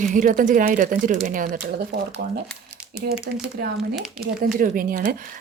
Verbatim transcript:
ഇരുപത്തഞ്ച് ഗ്രാം ഇരുപത്തഞ്ച് രൂപ തന്നെയാണ് വന്നിട്ടുള്ളത്. ഫോർ കോണിൻ്റെ ഇരുപത്തഞ്ച് ഗ്രാമിന് ഇരുപത്തഞ്ച് രൂപ തന്നെയാണ്.